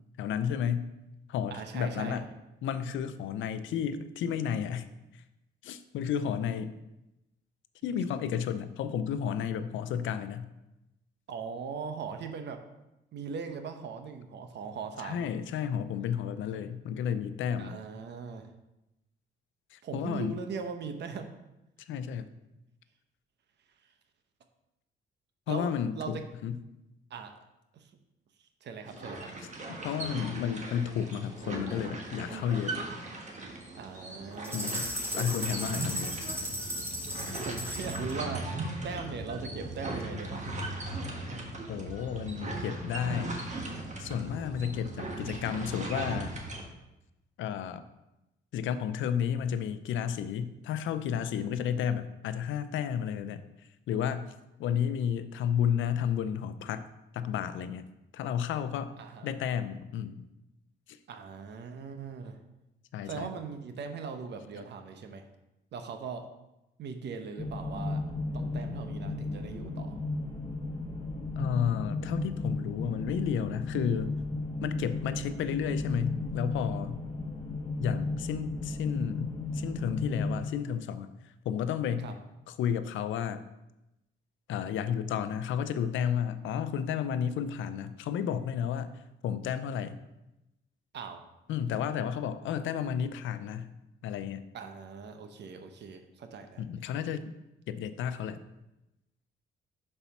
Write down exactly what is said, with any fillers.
แถวนั้นใช่ไหมหออ่าใช่ใช่แบบนั้นอ่ะมันคือหอในที่ที่ไม่ในอ่ะมันคือหอในที่มีความเอกชนอ่ะของผมคือหอในแบบหอส่วนกลางเลยนะอ๋อหอที่เป็นแบบมีเลขเลยป่ะหอหนึ่งหอสองหอสาใช่มใช่หอผมเป็นหอแบบนั้นเลยมันก็เลยมีแต้มอ่าผมเพิ่งเพราะว่ามันรู้แล้วเนี่ยว่ามีแต้มใช่ใช่เพแล้วราะว่ามันถูกเราจะอืมอ่าเชิญเลยครับเชิญเลยครับเพราะว่ามันมันมันถูกมาครับคนมันก็เลยแบบอยากเข้าเยอะอ่าอืมอันควรแทนว่าไงครับอยากรู้ว่าแต้มเนี่ยเราจะเก็บแต้มยังไงดีครับโอ้โหมันเก็บได้ส่วนมากมันจะเก็บจากกิจกรรมสมมติว่า เอ่อกิจกรรมของเทอมนี้มันจะมีกีฬาสีถ้าเข้ากีฬาสีมันก็จะได้แต้มแบบอาจจะห้าแต้มอะไรแบบเนี้ยหรือว่าวันนี้มีทำบุญนะทำบุญหอพักตักบาตรอะไรเงี้ยถ้าเราเข้าก็อ่าฮะได้แต้มอืมอ่าใช่ใช่แสดงว่ามันมีแต้มให้เราดูแบบเรียลไทม์เลยใช่ไหมแล้วเขาก็มีเกณฑ์เลยหรือเปล่าว่าต้องแต้มเท่านี้นะถึงจะได้อยู่ต่อเอ่อเท่าที่ผมรู้ว่ามันไม่เรียวนะคือมันเก็บมาเช็คไปเรื่อยๆใช่ไหมแล้วพออย่างสิ้นสิ้นสิ้นเทอมที่แล้วอะสิ้นเทอมสองอะผมก็ต้องไปครับคุยกับเขาว่า เอ่ออยากอยู่ต่อนะเขาก็จะดูแต้มว่าอ๋อคุณแต้มประมาณนี้คุณผ่านนะเขาไม่บอกเลยนะว่าผมแต้มเท่าไหร่อ้าวอืมแต่ว่าแต่ว่าเขาบอกเออแต้มประมาณนี้ผ่านนะอะไรเงี้ยอ่าโอเคโอเคเข้าใจแล้ว อืมเขาน่าจะเก็บ Data เขาแหละ